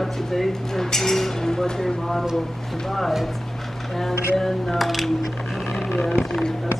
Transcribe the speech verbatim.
What they do and what their model provides, and then um, look into it as your, as